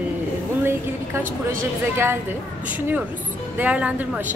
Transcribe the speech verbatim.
Bununla ilgili birkaç proje bize geldi. Düşünüyoruz. Değerlendirme aşamasında.